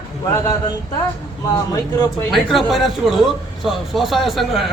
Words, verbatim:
ಒಳಗಾದಂಥ micro micro ಫೈನಾನ್ಸ್ಗಳು ಸ್ವಸಹಾಯ ಸಂಘ